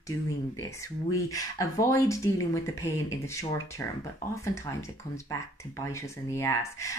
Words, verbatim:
doing this. We avoid dealing with the pain in the short term, but oftentimes it comes back to bite us in the ass.